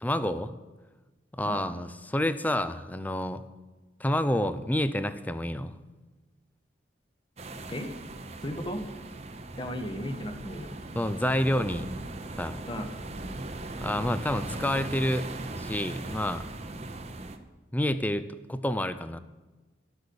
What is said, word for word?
卵。ああー、それさ、あの、卵見えてなくてもいいの？え、そういうこと？じゃあいいよ、見えてなくてもいいよ。その材料にさ、ああ、まあ多分使われてるし、まあ、見えてることもあるかな。